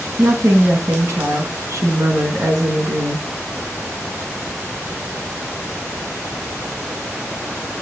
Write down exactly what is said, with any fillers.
Nothing, nothing, child, she murmured as in a dream.